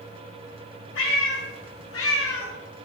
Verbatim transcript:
(no speech)